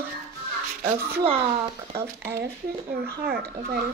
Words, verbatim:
a flock of elephants or herd of elephants.